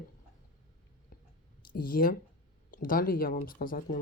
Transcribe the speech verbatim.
є. Далі я вам сказати не можу.